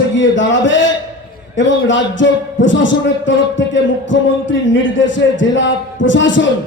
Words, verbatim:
গিয়ে দাঁড়াবে এবং রাজ্য প্রশাসনের তরফ থেকে মুখ্যমন্ত্রীর নির্দেশে জেলা প্রশাসন